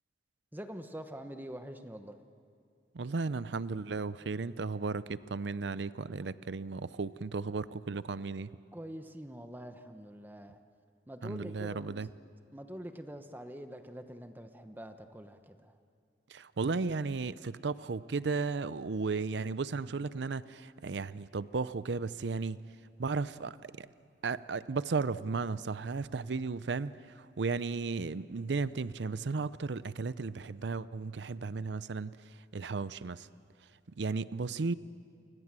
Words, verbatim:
ازيك يا مصطفى؟ عامل ايه؟ وحشني والله. والله انا الحمد لله وخير. انت اخبارك ايه؟ طمنا عليك وعلى عيلة كريمة واخوك. انتوا اخباركم كلكم عاملين ايه؟ كويسين والله، الحمد لله. ما تقول الحمد لي لله يا كده رب يا اسطى. دايما. ما تقول لي كده يا اسطى، على ايه الاكلات اللي انت بتحبها تاكلها كده؟ والله يعني في الطبخ وكده، ويعني بص انا مش هقول لك ان انا يعني طباخ وكده، بس يعني بعرف يعني أ- أ- بتصرف بمعنى صح، افتح فيديو فاهم، ويعني الدنيا بتمشي يعني. بس انا اكتر الاكلات اللي بحبها وممكن احب اعملها مثلا الحواوشي مثلا، يعني بسيط